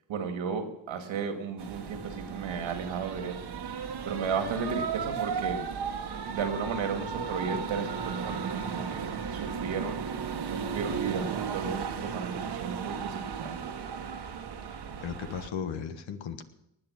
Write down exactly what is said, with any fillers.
Bueno, yo hace un, un tiempecito me he alejado de él, pero me da bastante tristeza porque de alguna manera uno se proyecta en esas personas que sufrieron, no supieron lidiar con los, los años emociones muy precipitados. ¿Pero qué pasó? Él se encontró.